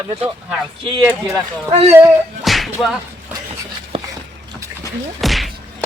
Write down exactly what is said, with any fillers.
Tapi tuh harus gila kalau.